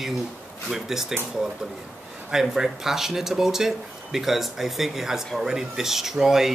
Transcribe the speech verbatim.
deal with this thing called bullying. I am very passionate about it because I think it has already destroyed